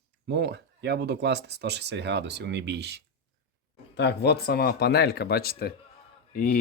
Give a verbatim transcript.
Ну, я буду класти сто шістдесят градусів, не більше. Так, от сама панелька, бачите? І